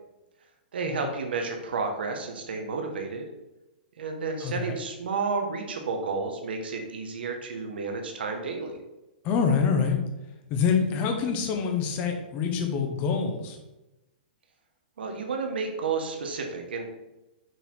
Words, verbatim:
They help you measure progress and stay motivated. And then setting Okay. small, reachable goals makes it easier to manage time daily. All right, all right. Then how can someone set reachable goals? Well, you want to make goals specific and